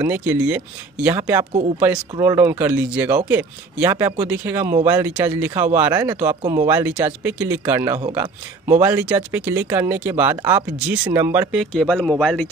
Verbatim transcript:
करने के लिए यहाँ पे आपको ऊपर स्क्रॉल डाउन कर लीजिएगा। ओके, यहाँ पे आपको दिखेगा मोबाइल रिचार्ज लिखा हुआ आ रहा है ना, तो आपको मोबाइल रिचार्ज पे क्लिक करना होगा। मोबाइल रिचार्ज पे क्लिक करने के बाद आप जिस नंबर पे केबल मोबाइल